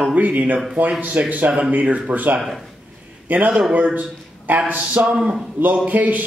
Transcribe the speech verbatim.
a reading of zero point six seven meters per second. In other words, at some location